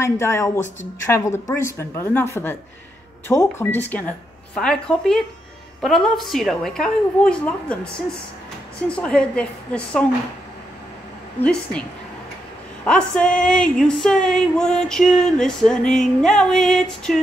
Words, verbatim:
Main day I was to travel to Brisbane, but enough of the talk. I'm just going to photocopy it. But I love Pseudo Echo. I've always loved them since since I heard their, their song Listening. I say, you say, weren't you listening? Now it's too